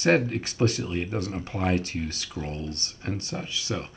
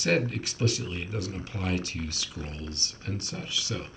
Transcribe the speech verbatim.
said explicitly it doesn't apply to scrolls and such. So